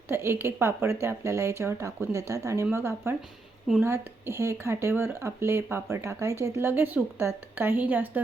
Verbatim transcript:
तर एक एक पापड ते आपल्याला याच्यावर टाकून देतात आणि मग आपण उन्हात हे खाटेवर आपले पापड टाकायचे, लगेच सुकतात, काही जास्त